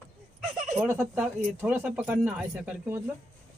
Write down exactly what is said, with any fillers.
थोड़ा सा थोड़ा सा पकड़ना ऐसा करके, मतलब